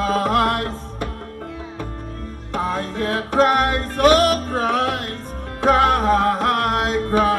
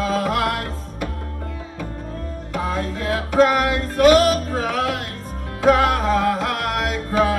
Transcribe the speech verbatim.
eyes. I hear cries, oh cries, cries.